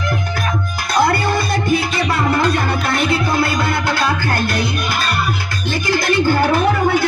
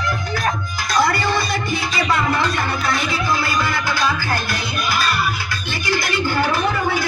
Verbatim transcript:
अरे वो तो ठीक है बा, हम जाना तानी के कमाई बना तो का खाए जाई, लेकिन तनी घरों रहल